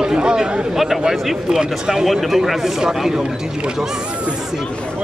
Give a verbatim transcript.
Otherwise, if we understand what democracy is about,